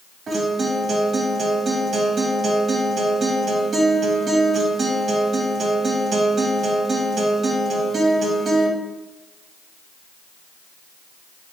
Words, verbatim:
(no speech)